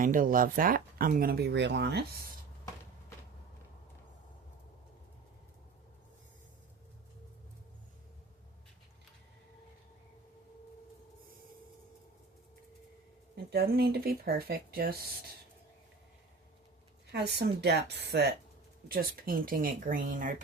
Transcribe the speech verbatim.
I kind of love that. I'm going to be real honest. It doesn't need to be perfect, just has some depth that just painting it green or